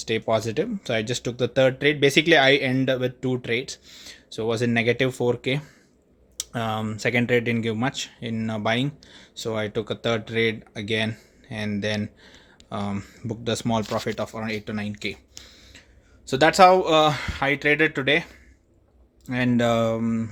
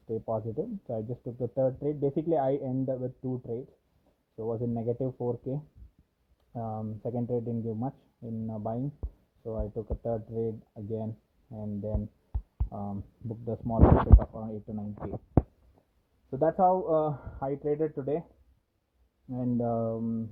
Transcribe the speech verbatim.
stay positive. So I just took the third trade. Basically I end with two trades, so it was in negative four K. Um, second trade didn't give much in uh, buying, so I took a third trade again and then um, booked a small profit of around eight to nine K. So that's how uh, I traded today. And um,